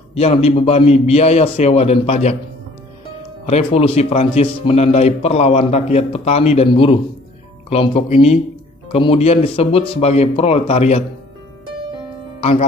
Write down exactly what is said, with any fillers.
yang dibebani biaya sewa dan pajak. Revolusi Prancis menandai perlawan rakyat petani dan buruh. Kelompok ini kemudian disebut sebagai proletariat. Angkatan